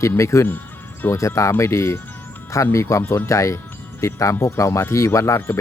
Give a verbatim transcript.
กินไม่ขึ้นดวงชะตาไม่ดีท่านมีความสนใจติดตามพวกเรามาที่วัดลาดกระ